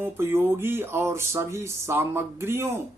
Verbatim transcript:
उपयोगी और सभी सामग्रियों